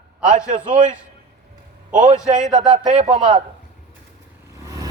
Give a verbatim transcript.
a Jesus. Hoje ainda dá tempo, amado.